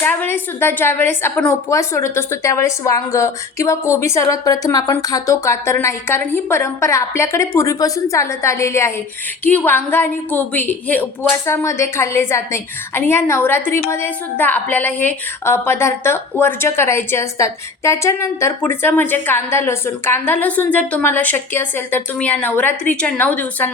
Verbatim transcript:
त्यावेळेस सुद्धा ज्यावेळेस आपण उपवास सोडत असतो त्यावेळेस वांग किंवा कोबी सर्वात प्रथम आपण खातो का? तर नाही, कारण ही परंपरा आपल्याकडे पूर्वीपासून चालत आलेली आहे की वांग आणि कोबी हे उपवासामध्ये खाल्ले जात नाही आणि या नवरात्रीमध्ये सुद्धा आपल्याला हे पदार्थ वर्ज्य करायचे असतात. त्याच्यानंतर पुढचं म्हणजे कांदा लसूण. कांदा लसूण जर तुम्हाला शक्य असेल तर तुम्ही या नवरात्रीच्या नऊ दिवसांमध्ये